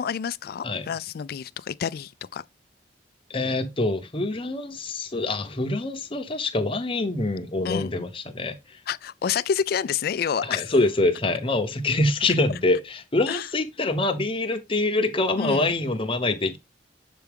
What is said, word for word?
ありますか？はい。フランスのビールとか、イタリーとか。えっと、フランス、あ、フランスは確かワインをうん。飲んでましたね。お酒好きなんですね、要は。はい、そうです、そうです。はい。まあ、お酒好きなんで、フランス行ったら、まあ、ビールっていうよりかは、まあ、ワうん。インを飲まないとい